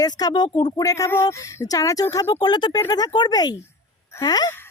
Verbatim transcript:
Less খাবো, কুরকুরে খাবো, চানাচুর খাবো করলে তো পেট ব্যথা করবেই। হ্যাঁ